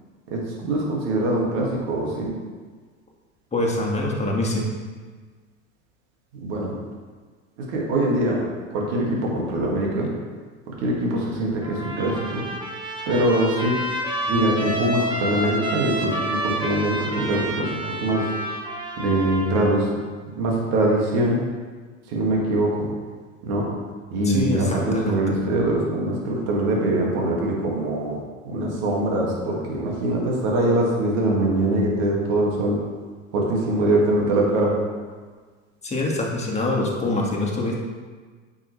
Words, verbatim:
Es, no es considerado un clásico, ¿o sí? Pues al menos para mí sí. Bueno, es que hoy en día cualquier equipo contra el América, cualquier equipo se siente que es un clásico. Pero sí, diría que Pumas contra el América y pues México contra el América tendrá otros clásicos más de trados, más tradición, si no me equivoco, ¿no? Sí, Y aparte sobre el exactamente. estadio de los Pumas, creo que también deberían ponerle como unas sombras, porque imagínate estar ahí a las diez de la mañana y que te dé todo el sol fuertísimo directamente a la cara. Si eres aficionado a los Pumas y no estuviste